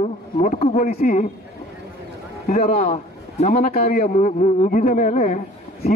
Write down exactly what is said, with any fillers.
ಮೊಟಕುಗೊಳಿಸಿ ಇದರ ನಮನ ಕಾರ್ಯ ಮುಗಿದ ಮೇಲೆ